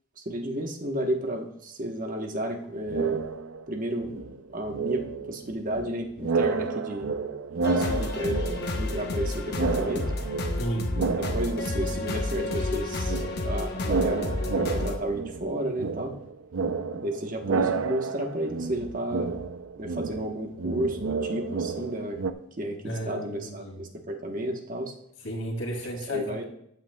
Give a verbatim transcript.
Gostaria de ver se não daria para vocês analisarem, eh, primeiro a minha possibilidade, né, interna aqui de subir para migrar para esse outro departamento. Depois vocês, se não der certo, vocês ah, contratar alguém de fora, né, e tal. Daí você já pode mostrar para ele que você já está, né, fazendo algum curso do tipo, assim, da, que é requisitado nessa, nesse departamento e tal. Sim, é interessante. Você vai